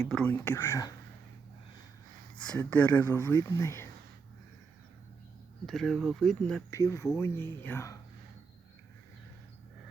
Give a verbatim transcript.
бруньки вже. Це деревовидний, деревовидна півонія.